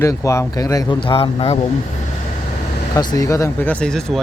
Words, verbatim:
เรื่องความแข็งแรงทนทานนะครับผมคัสซีก็ต้องเป็นคัสซีสวย